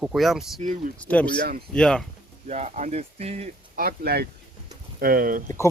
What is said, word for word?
cocoyams filled with stems. Cocoyams. Yeah. Yeah, and they still act like uh,